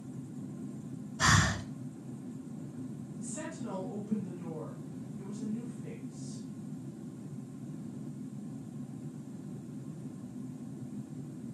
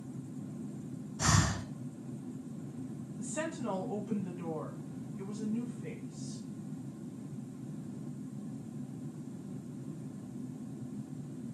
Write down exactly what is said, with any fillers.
The sentinel opened the door. It was a new face.